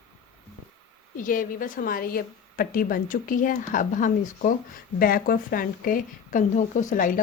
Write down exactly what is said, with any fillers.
ये वीवर्स हमारी ये पट्टी बन चुकी है। अब हम इसको बैक और फ्रंट के कंधों को सिलाई